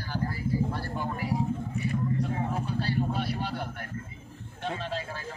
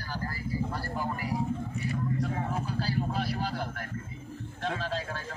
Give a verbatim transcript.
माझे पाहुणे काही लोक अशी वाद घालतायत त्यांना काय करायचं.